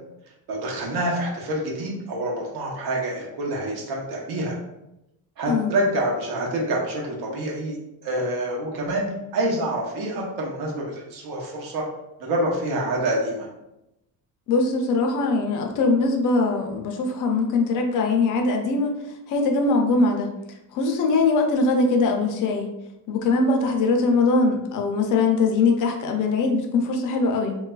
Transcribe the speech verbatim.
لو دخلناها في احتفال جديد أو ربطناها بحاجة الكل هيستمتع بيها، إمم. هترجّع بش هترجع بشكل طبيعي. آآ وكمان عايز أعرف إيه أكتر مناسبة بتحسّوها فرصة نجرّب فيها عادة قديمة؟ بُص بصراحة يعني أكتر مناسبة باشوفها ممكن ترجّع يعني عادة قديمة، هي تجمُّع الجمعة ده، خصوصًا يعني وقت الغدا كده أو الشاي، وكمان بقى تحضيرات رمضان أو مثلًا تزيين الكحك قبل العيد بتكون فرصة حلوة أوي.